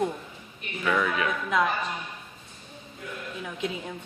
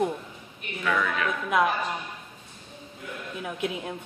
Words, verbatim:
cool. You know, very good. With not, um, you know, getting influenced.